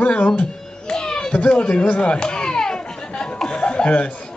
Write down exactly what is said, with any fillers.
around the building, wasn't I? Yes.